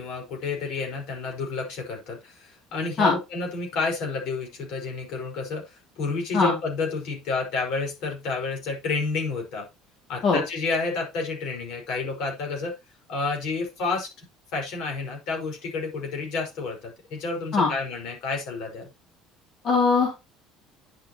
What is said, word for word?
किंवा कुठेतरी आहे ना त्यांना दुर्लक्ष करतात. आणि ह्या हां, लोकांना तुम्ही काय सल्ला देऊ इच्छिता जेणेकरून कसं पूर्वीची ज्या हां. पद्धत होती त्या त्यावेळेस तर त्यावेळेसचा ट्रेंडिंग होता. हो. आत्ताचे जे आहेत आत्ताची ट्रेंडिंग आहे. काही लोकं आता कसं अ, जे फास्ट फॅशन आहे ना त्या गोष्टीकडे कुठेतरी जास्त वळतात. ह्याच्यावर तुमचं हां. काय म्हणणं आहे? काय सल्ला द्याल? अ,